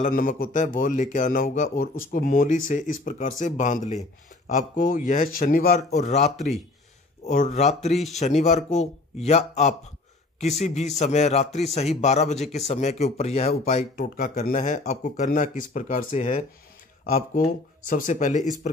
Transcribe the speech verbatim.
नमक होता है वो लेके आना होगा और उसको मोली से इस प्रकार से बांध लें। आपको यह शनिवार और रात्रि और रात्रि शनिवार को या आप किसी भी समय रात्रि सही बारह बजे के समय के ऊपर यह उपाय टोटका करना है। आपको करना किस प्रकार से है, आपको सबसे पहले इस पर